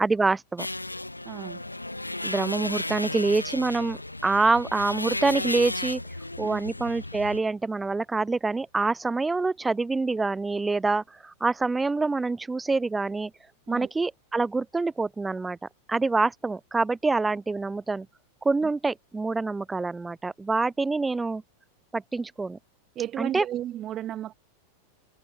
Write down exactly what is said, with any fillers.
అది వాస్తవం. ఆ! బ్రహ్మ ముహూర్తానికి లేచి మనం ఆహ్, ఆ ముహూర్తానికి లేచి ఓహ్! హ్మ్. అన్ని పనులు చేయాలి అంటే మన వల్ల కాదులే కానీ, ఆ సమయంలో చదివింది గానీ, లేదా ఆ సమయంలో మనం చూసేది గానీ, హ్మ్. మనకి అలా గుర్తుండిపోతుందనమాట. అది వాస్తవం. కాబట్టి అలాంటివి నమ్ముతాను. హ్మ్. కొన్నుంటాయి మూఢనమ్మకాలనమాట. వాటిని నేను పట్టించుకోను. అంటే ఎటువంటివి మూఢనమ్మకాలు?